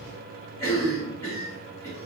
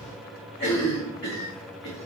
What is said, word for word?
(no speech)